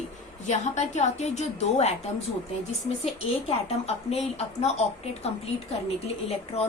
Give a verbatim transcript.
यहाँ पर क्या होती है, जो दो एटम्स होते हैं जिसमें से एक एटम अपने अपना ऑक्टेट कंप्लीट करने के लिए इलेक्ट्रॉन